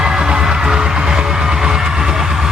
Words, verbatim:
(no speech)